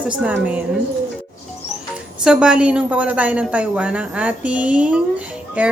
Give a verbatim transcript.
Sus namin. So, bali, nung papunta tayo ng Taiwan, ang ating